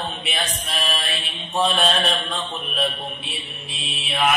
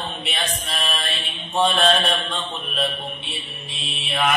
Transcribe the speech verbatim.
بأسمائهم قال ألم أقل لكم إني